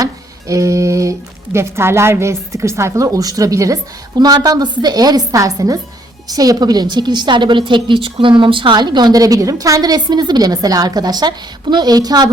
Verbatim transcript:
E, defterler ve sticker sayfaları oluşturabiliriz. Bunlardan da size eğer isterseniz şey yapabilirim. Çekilişlerde böyle tekli hiç kullanılmamış hali gönderebilirim. Kendi resminizi bile mesela arkadaşlar bunu e, kağıdınıza